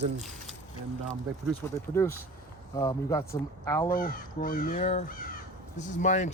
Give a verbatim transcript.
and, and um, they produce what they produce. Um, we've got some aloe growing there. This is Mayan